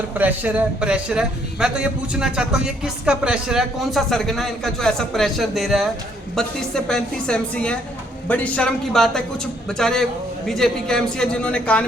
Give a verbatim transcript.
Pressure है pressure है मैं तो ये पूछना चाहता हूँ ये किसका प्रेशर है, कौन सा सरगना है इनका जो ऐसा प्रेशर दे रहा है। बत्तीस से पैंतीस एमसी हैं, बड़ी शर्म की बात है। कुछ बेचारे बीजेपी के एमसी हैं जिन्होंने कान